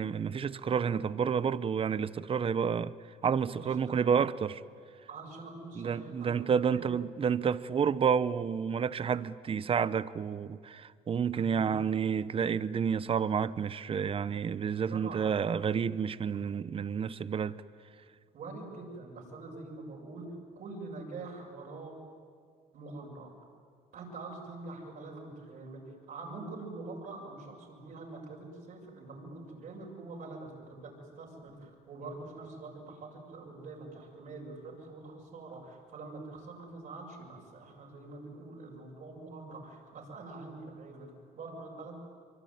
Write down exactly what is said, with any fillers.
مفيش استقرار هنا. طب بره برضو يعني الاستقرار هيبقى، عدم الاستقرار ممكن يبقى اكتر. ده, ده انت ده انت ده انت في غربة وملكش حد يساعدك و... وممكن يعني تلاقي الدنيا صعبة معاك، مش يعني بالذات ان انت طبعا. غريب مش من من نفس البلد. وارد جدا، بس انا زي ما بقول كل نجاح وراه مغامرة. فانت عاوز تنجح يبقى لازم تغامر. ع- ممكن المغامرة انا مش اقصد بيها انك لازم تسافر، انت ممكن تغامر جوه بلدك وتبدأ تستثمر، وبرضه في نفس الوقت انت حاطط قدامك احتمال الربح والخسارة، فلما تخسر ما تزعلش. بس احنا زي ما بنقول الموضوع مغامرة، بس انا اني اغامر بره البلد